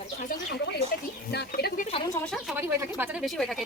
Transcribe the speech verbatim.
শ্বাসকষ্টের সংক্রমণ এই রোগটা কি না, এটা খুবই একটা সাধারণ সমস্যা, সবারই হয়ে থাকে, বাচ্চাদের বেশি হয়ে থাকে।